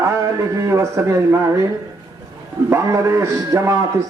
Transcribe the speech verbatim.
আলিহি ওয়াসসাহবিহি আজমাইন। বাংলাদেশ জামাত